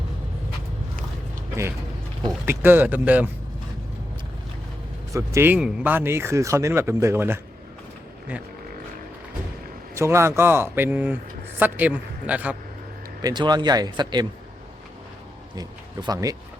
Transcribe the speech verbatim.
นี่โอ้ติ๊กเกอร์เดิมๆสุดจริงบ้านนี้คือเขาเน้นแบบเดิมๆมันนะเนี่ยช่วงล่างก็เป็น ซัด เอ็ม นะครับเป็นช่วงล่างใหญ่ ซัด เอ็ม นี่ดูฝั่งนี้